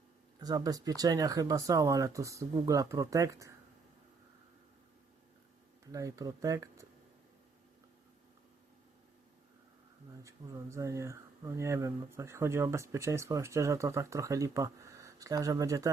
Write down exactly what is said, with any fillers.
Zabezpieczenia chyba są, ale to z Google Protect. Play Protect. Znajdź urządzenie. No nie wiem, no coś chodzi o bezpieczeństwo. Szczerze to tak trochę lipa. Myślałem, że będzie ten.